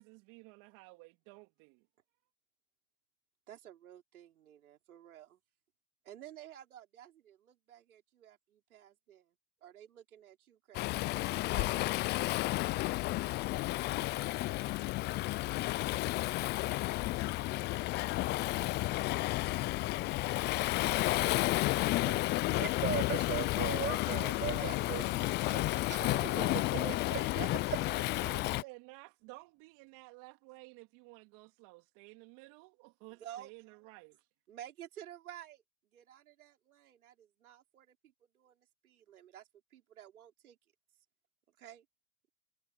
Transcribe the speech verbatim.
is being on the highway. Don't be. That's a real thing, Nina, for real. And then they have the audacity to look back at you after you passed in. Are they looking at you crazy? Don't be in that left lane if you want to go slow. Stay in the middle or go, stay in the right. Make it to the right. Get out of that lane. That is not for the people doing the speed limit. That's for people that want tickets. Okay?